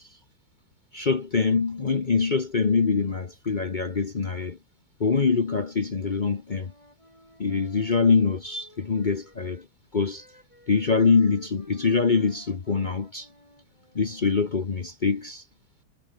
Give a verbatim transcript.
Short term, when in short term maybe they might feel like they are getting ahead, but when you look at it in the long term, it is usually not. They don't get ahead because they usually lead to it usually leads to burnout, leads to a lot of mistakes,